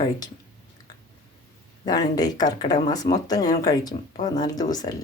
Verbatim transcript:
കഴിക്കും. ഇതാണ് എൻ്റെ ഈ കർക്കിടക മാസം മൊത്തം ഞാൻ കഴിക്കും. പതിനാല് ദിവസമല്ലേ.